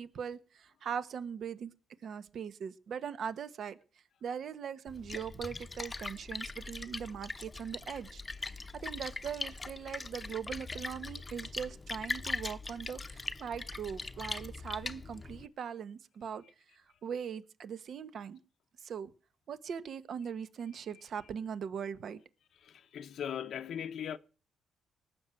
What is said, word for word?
people have some breathing uh, spaces, but on other side there is like some geopolitical tensions between the markets on the edge. I think that's why we feel like the global economy is just trying to walk on the tightrope while it's having complete balance about weights at the same time. So what's your take on the recent shifts happening on the worldwide? It's uh, definitely a